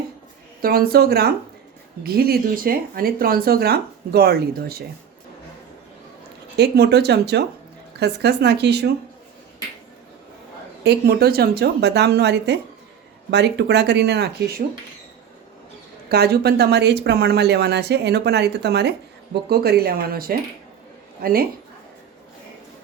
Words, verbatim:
ત્રણસો ગ્રામ ઘી લીધું છે અને ત્રણસો ગ્રામ ગોળ લીધો છે. એક મોટો ચમચો ખસખસ નાખીશું. એક મોટો ચમચો બદામનો આ રીતે બારીક ટુકડા કરીને નાખીશું. કાજુ પણ તમારે એ જ પ્રમાણમાં લેવાના છે, એનો પણ આ રીતે તમારે ભૂક્કો કરી લેવાનો છે. અને